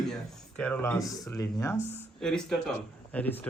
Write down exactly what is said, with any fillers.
Carolus Linnaeus, Aristotle, Aristotle